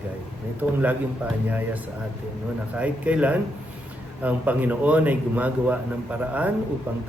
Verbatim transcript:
Ito ang laging paanyaya sa atin, no? Na kahit kailan ang Panginoon ay gumagawa ng paraan upang